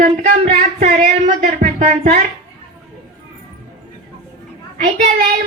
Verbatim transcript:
సంతకం rock sir ఏమో దొరపెడతాను sir. అయితే వేలు